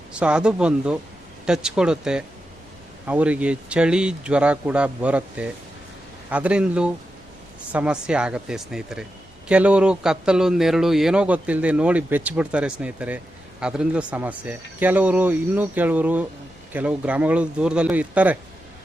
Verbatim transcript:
So ಅದು ಬಂದು touch ಕೊಡುತ್ತೆ, ಅವರಿಗೆ ಚಳಿ ಜ್ವರ ಕೂಡ ಬರುತ್ತೆ, ಅದರಿಂದಲೂ ಸಮಸ್ಯೆ ಆಗುತ್ತೆ ಸ್ನೇಹಿತರೆ. ಕೆಲವರು ಕತ್ತಲು ನೆರಳು ಏನೋ ಗೊತ್ತಿಲ್ಲದೆ ನೋಡಿ ಬೆಚ್ಚಿಬಿಡ್ತಾರೆ ಸ್ನೇಹಿತರೆ, ಅದರಿಂದಲೂ ಸಮಸ್ಯೆ. ಕೆಲವರು ಇನ್ನೂ ಕೆಲವರು ಕೆಲವು ಗ್ರಾಮಗಳು ದೂರದಲ್ಲೂ ಇರ್ತಾರೆ,